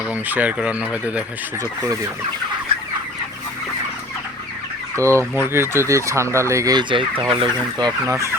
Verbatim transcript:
এবং শেয়ার করে অন্য ভাইদের দেখার সুযোগ করে দিবেন। তো মুরগির যদি ঠান্ডা লেগেই যায় তাহলে কিন্তু আপনার